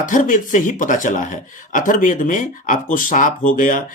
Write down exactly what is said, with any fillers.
अथर्ववेद से ही पता चला है। अथर्ववेद में आपको साप हो गया,